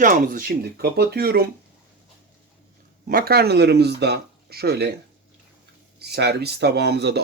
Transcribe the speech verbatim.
Ocağımızı şimdi kapatıyorum. Makarnalarımızı da şöyle servis tabağımıza da